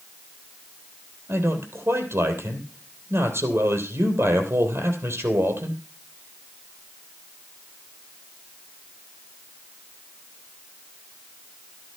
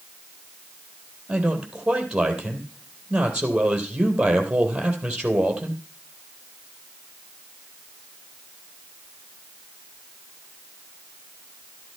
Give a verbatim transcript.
I don't quite like him, not so well as you by a whole half, Mister Walton.